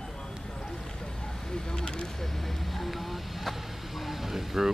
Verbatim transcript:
Group.